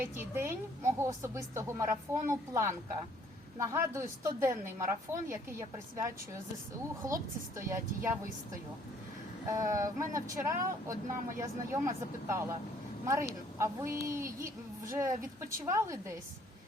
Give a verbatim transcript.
Третій день мого особистого марафону «Планка». Нагадую, стоденний марафон, який я присвячую ЗСУ. Хлопці стоять, і я вистою. Е, в мене вчора одна моя знайома запитала: Марин, а ви вже відпочивали десь?